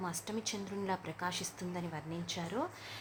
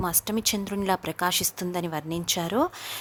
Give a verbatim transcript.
అష్టమి చంద్రునిలా ప్రకాశిస్తుందని వర్ణించారో,